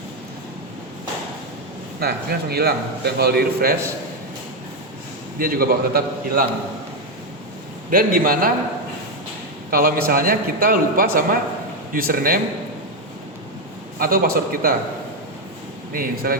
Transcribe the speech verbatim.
Nah, ini langsung hilang. Dan kalau di refresh, dia juga bakal tetap hilang. Dan gimana kalau misalnya kita lupa sama username atau password kita? Nih, misalnya